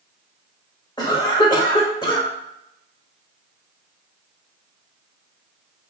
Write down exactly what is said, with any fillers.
(no speech)